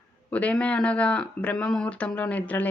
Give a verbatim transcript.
ఉదయమే అనగా బ్రహ్మముహూర్తంలో నిద్రలే